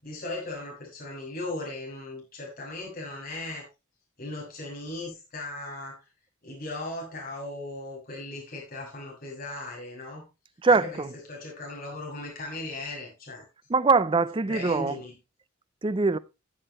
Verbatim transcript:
di solito è una persona migliore, non- certamente non è il nozionista, idiota o quelli che te la fanno pesare, no? Anche perché se Certo, sto cercando un lavoro come cameriere, cioè, ma guarda, ti dirò, prendimi. ti dirò.